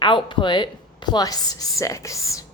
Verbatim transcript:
output plus six.